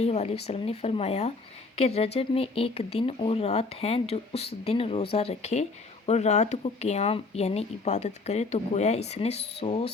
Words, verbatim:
वसल्लम ने फरमाया कि रजब में एक दिन और रात हैं, जो उस दिन रोज़ा रखे और रात को क़ियाम यानी इबादत करे तो गोया इसने सौ